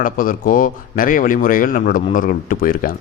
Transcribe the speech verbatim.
நடப்பதற்கோ நிறைய வழிமுறைகள் நம்மளோட முன்னோர்கள் விட்டு போயிருக்காங்க.